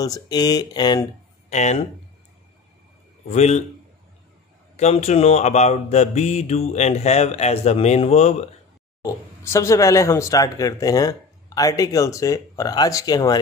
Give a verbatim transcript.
A and N. Will come to know about the be, do and have as the main verb. तो सबसे पहले हम start करते हैं आर्टिकल से, और आज के हमारे